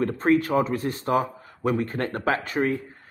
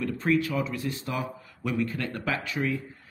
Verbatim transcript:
with a pre-charge resistor when we connect the battery.